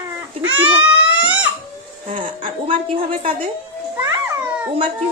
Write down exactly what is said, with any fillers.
তুমি কিভাবে হ্যাঁ আর উমার কিভাবে কাঁদে উমার কি